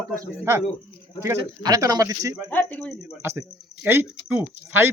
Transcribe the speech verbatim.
হ্যাঁ ঠিক আছে, আরেকটা নাম্বার দিচ্ছি, আস্তে এইট টু ফাইভ